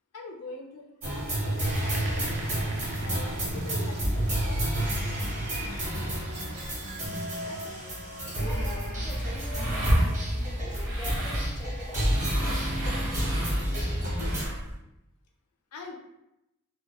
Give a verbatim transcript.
I'm going to have uh, little uh, and you know what the best part is? The best grocery checkout is done. I'm